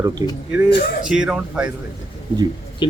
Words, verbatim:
ਇਹਦੇ ਛੇ round fire ਹੋਏ ਜੀ।